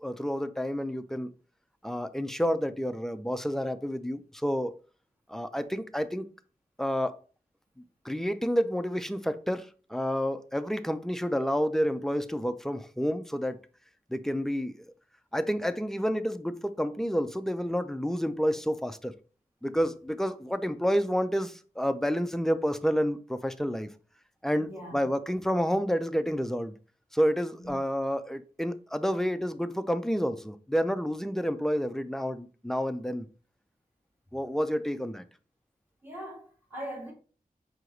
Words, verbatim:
uh, throughout the time, and you can uh, ensure that your uh, bosses are happy with you. So uh, i think i think uh, creating that motivation factor, uh, every company should allow their employees to work from home so that they can be, i think i think even it is good for companies also. They will not lose employees so faster, because because what employees want is uh, balance in their personal and professional life, and Yeah. by working from home, that is getting resolved. So it is, uh, it, in other way, it is good for companies also. They are not losing their employees every now now and then. What was your take on that? Yeah, I agree.